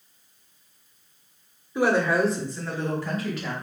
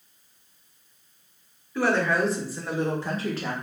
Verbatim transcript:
Two other houses in the little country town.